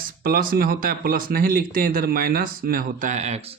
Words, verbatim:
Plus में होता है प्लस नहीं लिखते हैं, इधर माइनस में होता है एक्स।